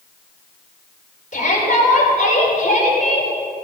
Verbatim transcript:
Ten dollars? Are you kidding me?